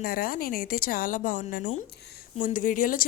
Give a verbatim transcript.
ఉన్నారా? నేనైతే చాలా బాగున్నాను. ముందు వీడియోలో